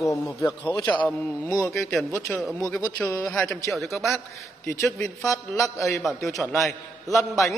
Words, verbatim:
gồm việc hỗ trợ mua cái tiền voucher, mua cái voucher hai trăm triệu cho các bác. Thì trước VinFast lắc A bản tiêu chuẩn này lăn bánh